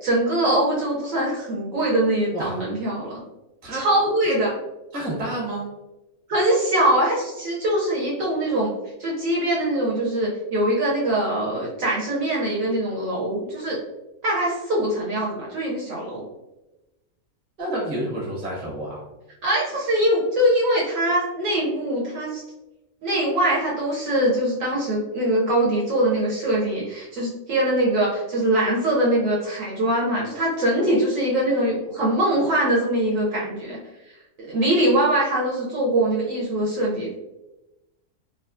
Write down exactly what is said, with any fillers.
整个欧洲都算是很贵的那一档哇，门票了，它超贵的。它很大吗？很小啊，它其实就是一栋那种就街边的那种，就是有一个那个展示面的一个那种楼，就是大概四五层的样子吧，就一个小楼。那他凭什么收三成啊？啊，就是因就因为它内部它内外它都是就是当时那个高迪做的那个设计，就是贴了那个就是蓝色的那个彩砖嘛，就它整体就是一个那种很梦幻的这么一个感觉，里里外外它都是做过那个艺术的设计。